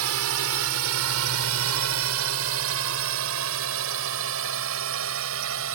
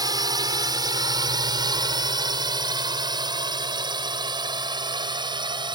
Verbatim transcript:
(no speech)